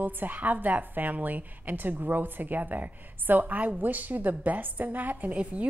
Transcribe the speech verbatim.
to have that family and to grow together. So I wish you the best in that. And if you